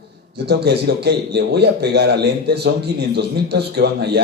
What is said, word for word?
yo tengo que decir, ok, le voy a pegar al ente, son quinientos mil pesos que van allá.